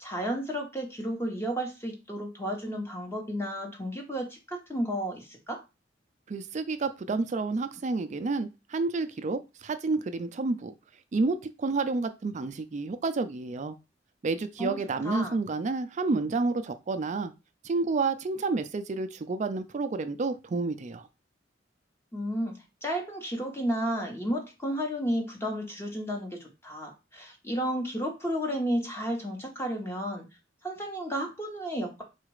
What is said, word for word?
자연스럽게 기록을 이어갈 수 있도록 도와주는 방법이나 동기부여 팁 같은 거 있을까? 글쓰기가 부담스러운 학생에게는 한 줄 기록, 사진 그림 첨부, 이모티콘 활용 같은 방식이 효과적이에요. 매주 어, 기억에 남는 좋다. 순간을 한 문장으로 적거나 친구와 칭찬 메시지를 주고받는 프로그램도 도움이 돼요. 음, 짧은 기록이나 이모티콘 활용이 부담을 줄여준다는 게 좋다. 이런 기록 프로그램이 잘 정착하려면 선생님과 학부모의 역할이